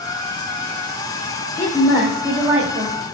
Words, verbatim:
It must be delightful.